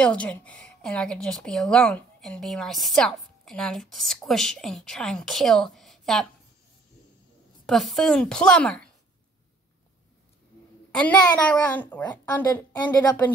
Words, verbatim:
children, and I could just be alone and be myself, and not have to squish and try and kill that buffoon plumber. And then I run, ended, ended up in